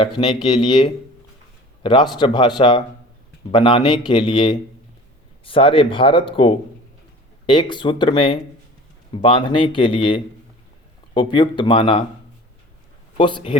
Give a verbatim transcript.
रखने के लिए, राष्ट्रभाषा बनाने के लिए सारे भारत को एक सूत्र में बांधने के लिए उपयुक्त माना। उस